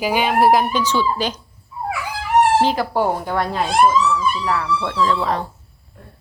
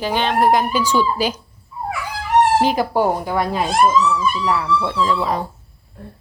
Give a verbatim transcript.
ก็งามคือกันเป็นชุดเด้มีกระโปรงแต่ว่าใหญ่โพดหอมสิลามโพดเขาเลยบ่เอา